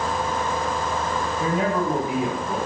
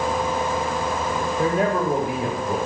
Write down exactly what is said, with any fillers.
Prendiamo un mobilio.